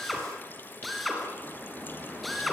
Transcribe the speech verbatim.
(no speech)